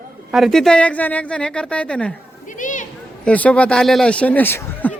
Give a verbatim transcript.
अरे तिथं एक जण एक जण हे करता येते ना, हे सोबत आलेला शनेश